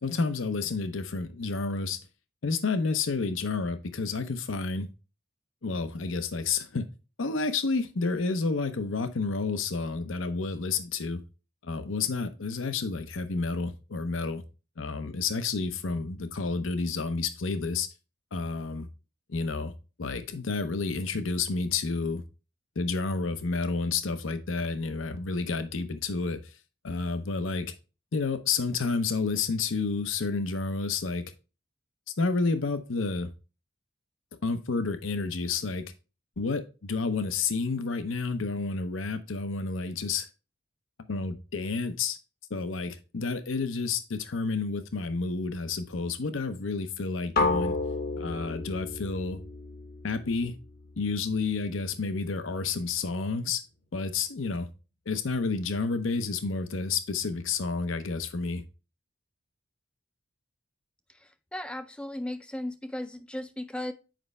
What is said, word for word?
Sometimes I'll listen to different genres, and it's not necessarily genre because I could find, well, I guess like, s- well, actually, there is a like a rock and roll song that I would listen to. Uh, well, it's not. It's actually like heavy metal or metal. Um, it's actually from the Call of Duty Zombies playlist. Um, you know, like that really introduced me to the genre of metal and stuff like that, and you know, I really got deep into it. Uh, but like, you know, sometimes I'll listen to certain genres. Like, it's not really about the comfort or energy. It's like, what do I want to sing right now? Do I want to rap? Do I want to like just, I don't know, dance? So like that it'll just determine with my mood, I suppose. What do I really feel like doing? Uh, do I feel happy? Usually, I guess maybe there are some songs, but it's, you know, it's not really genre based. It's more of the specific song, I guess, for me. That absolutely makes sense because just because